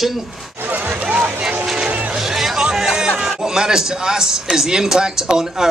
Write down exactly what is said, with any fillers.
What matters to us is the impact on our